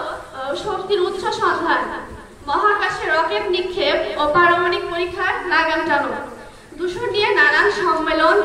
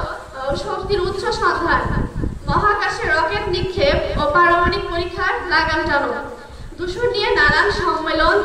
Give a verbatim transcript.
শক্তির উৎস সন্ধান, মহাকাশে রকেট নিক্ষেপ ও পারমাণবিক পরীক্ষার লাগাম টানো, দূষণ নিয়ে নানান সম্মেলন